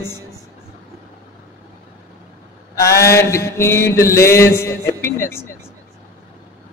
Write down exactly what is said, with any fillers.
and endless happiness.